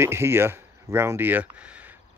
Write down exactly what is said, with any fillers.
bit here, round here,